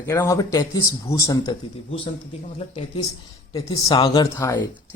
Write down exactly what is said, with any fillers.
कह रहा वहाँ पे तैंतीस भू संतति थी। भू संतति का मतलब तैंतीस तैंतीस सागर था एक।